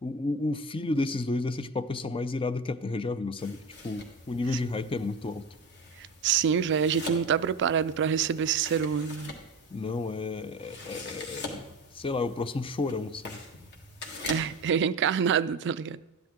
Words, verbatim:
O, o, o filho desses dois vai ser, tipo, a pessoa mais irada que a Terra já viu, sabe? Tipo, o nível de hype é muito alto. Sim, velho, a gente não tá preparado pra receber esse ser humano. Não, é, é... Sei lá, é o próximo Chorão, sabe? É, é reencarnado, tá ligado?